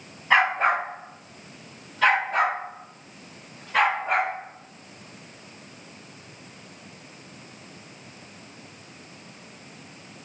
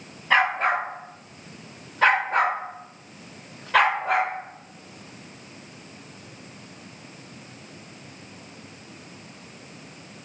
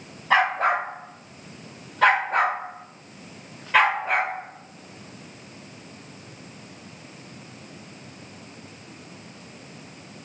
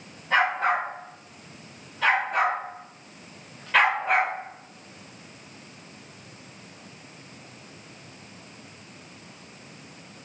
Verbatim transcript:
(no speech)